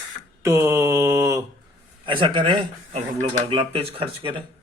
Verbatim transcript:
तो ऐसा करें, अब हम लोग अगला पेज खर्च करें।